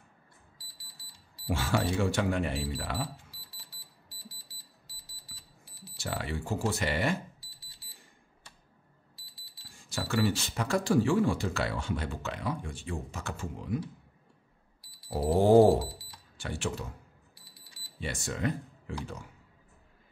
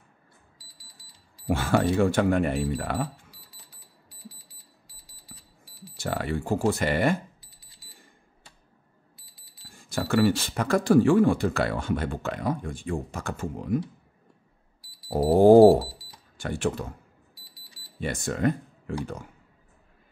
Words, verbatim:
와, 이거 장난이 아닙니다. 자, 여기 곳곳에. 자, 그러면 바깥은 여기는 어떨까요? 한번 해볼까요? 요, 요 바깥 부분. 오, 자, 이쪽도. 예스. 여기도.